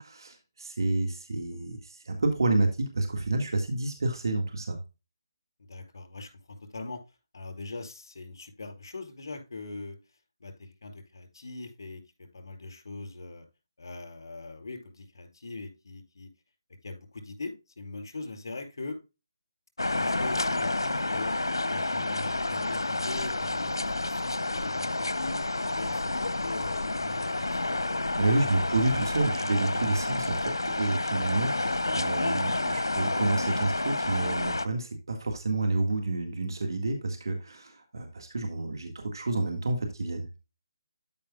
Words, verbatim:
C'est c'est c'est un peu problématique parce qu'au final, je suis assez dispersé dans tout ça. D'accord, ouais, je comprends totalement. Alors déjà, c'est une superbe chose déjà que, bah, tu es quelqu'un de créatif et qui fait pas mal de choses, heu heu, oui, comme dit créatives et qui qui bah, qui a beaucoup d'idées. C'est une bonne chose, mais c'est vrai que il faut aussi comprendre que, bah, quand on a tellement d'idées, tellement d'inspiration, ça peut devenir beaucoup et il faut trouver, heu, le bon répartiteur. Et oui, je me pollue tout seul, je vais dans tous les sens, en fait et finalement, hem, je peux commencer plein de trucs mais le problème, c'est que pas forcément aller au bout d'u d'une seule idée parce que, heu, parce que j'en j'ai trop de choses en même temps, en fait, qui viennent.